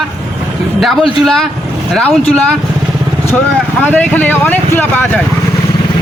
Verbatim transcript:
Double চুলা, round চুলা, আমাদের এখানে অনেক চুলা পাওয়া যায়।